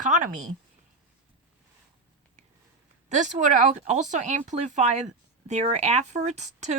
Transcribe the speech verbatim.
economy. This would also amplify their efforts to